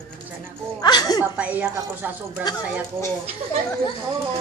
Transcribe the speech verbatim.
Sana ko, napapaiyak ako sa sobrang saya ko.